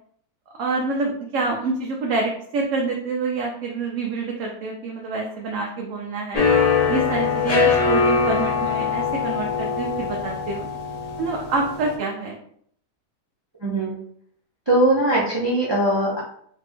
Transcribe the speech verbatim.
और मतलब क्या उन चीज़ों को डायरेक्ट शेयर कर देते हो या फिर रिबिल्ड करते हो कि मतलब ऐसे बना के बोलना है, ये सारी चीज़ें एक स्टोरी के फॉर्मेट में ऐसे कन्वर्ट करते हो फिर बताते हो? मतलब आपका क्या है? हुँ, हुँ। तो ना एक्चुअली अ